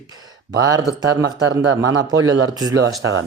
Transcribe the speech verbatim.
бардык тармактарында монополиялар түзүлө баштаган.